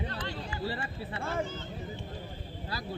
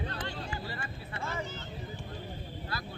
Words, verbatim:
বলে রাখ পেশা রাখ